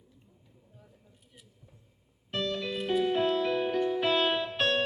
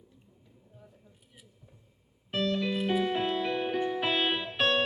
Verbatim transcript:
(no speech)